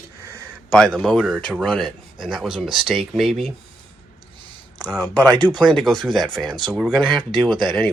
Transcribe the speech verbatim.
by the motor to run it, and that was a mistake maybe. Uh, but I do plan to go through that fan, so we're going to have to deal with that anyway.